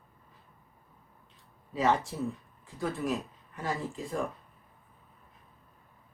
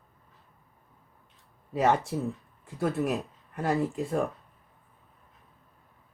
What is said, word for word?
내 아침 기도 중에 하나님께서